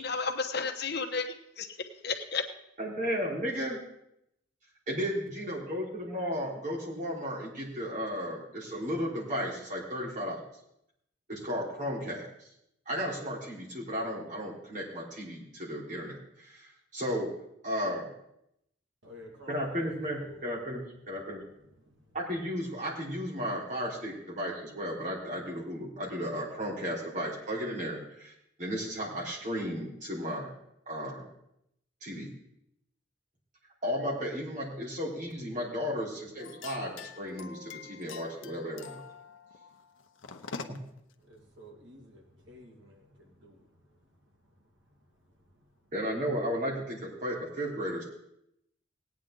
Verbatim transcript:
I'm gonna say that to you, nigga. Damn, nigga. And then, Gino, go to the mall, go to Walmart and get the, uh, it's a little device. It's like thirty-five dollars. It's called Chromecast. I got a smart T V too, but I don't, I don't connect my T V to the internet. So, uh, oh, yeah, can I finish, man? Can I finish? Can I finish? I can use, I can use my Fire Stick device as well, but I, I do the Hulu, I do the uh, Chromecast device. Plug it in there. Then this is how I stream to my um, T V. All my, even my, it's so easy. My daughters, since they was five, stream movies to the T V and watch whatever they want. It's so easy, the caveman can do it. And I know I would like to think of a fifth graders